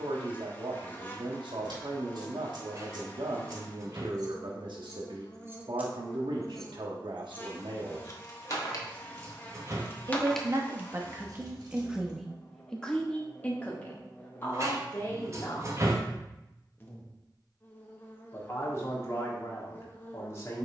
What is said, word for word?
authorities that Washington saw plainly enough what had been done in the interior of Mississippi, far from the reach of telegraphs or mail. It was nothing but cooking and cleaning, and cleaning and cooking, all day long. But I was on dry ground, on the same